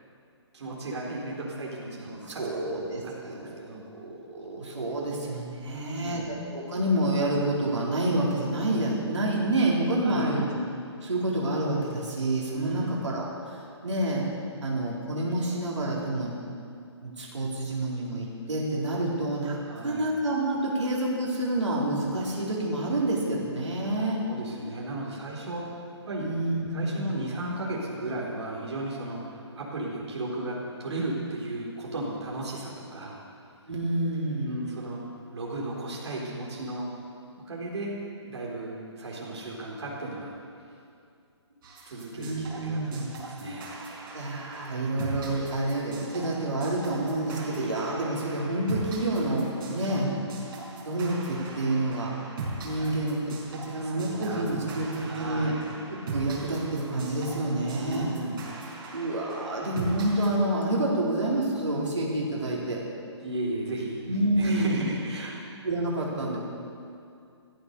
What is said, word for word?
気持ちがね、めんどくさい気持ちのそうですあったんですけど。そうですよね。他にもやることがないわけじゃないじゃんないね。他にもあるはそういうことがあるわけだし、その中からね、あのこれもしながらでもスポーツジムにも行ってってなると、なかなか本当継続するのは難しい時もあるんですけどね。そうですよね。なので最初、やっぱり最初のに、さんかげつぐらいは非常にそのアプリで記録が取れるっていうことの楽しさとか、ううん、そのログ残したい気持ちのおかげでだいぶ最初の習慣化っていうのは続けるきっかけだと思いますね。いやーいろいろあれ手立てはあると思うんですけど、いやーでもそれ本当に企業のね、努力っていうのが人間こちらの目標にしていくために結構役立ってる感じですよね。うわーでも本当あのありがとうございます。教えていただいて。いえいえ、ぜひ。知らなかったんで。